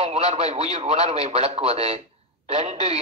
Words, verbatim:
உணர்வை உயிர் உணர்வை விளக்குவது. ரெண்டு